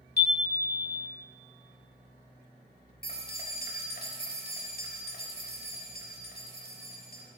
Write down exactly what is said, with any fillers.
(no speech)